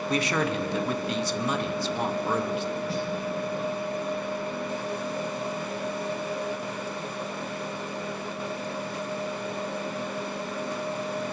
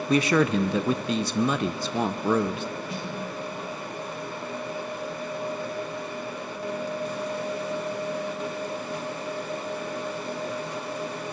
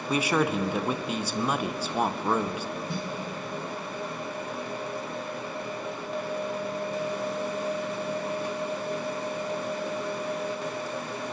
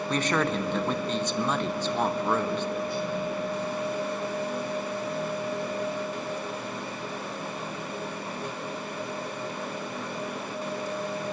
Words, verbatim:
We assured him that with these muddy swamp roads,